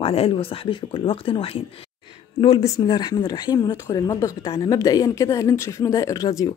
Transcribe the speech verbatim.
وعلى آله وصحبه في كل وقت وحين. نقول بسم الله الرحمن الرحيم وندخل المطبخ بتاعنا. مبدئيا كده اللي انتوا شايفينه ده الراديو،